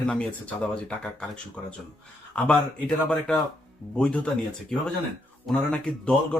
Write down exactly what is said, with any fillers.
নামিয়েছে চাঁদাবাজি টাকা কালেকশন করার জন্য। আবার এটার আবার একটা বৈধতা নিয়েছে, কিভাবে জানেন? ওনারা নাকি দল